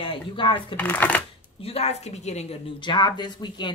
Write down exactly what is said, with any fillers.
You guys could be, you guys could be getting a new job this weekend.